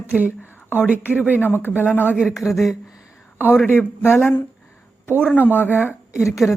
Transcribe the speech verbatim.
அவருடைய கிருபை நமக்கு பலனாக இருக்கிறது. அவருடைய பலன் பூரணமாக இருக்கிறது.